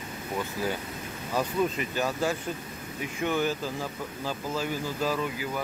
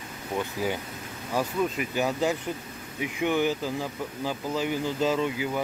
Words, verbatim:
после. А слушайте, а дальше еще это на, на половину дороги